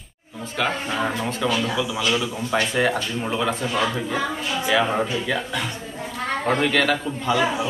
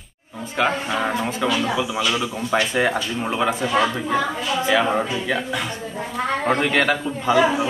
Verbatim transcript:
নমস্কাৰ নমস্কাৰ বন্ধুসকল, তোমালোকেতো গম পাইছে আজি মোৰ লগত আছে হৰদ শইকীয়া। এয়া হৰদ শইকীয়া হৰদ শইকীয়া এটা খুব ভাল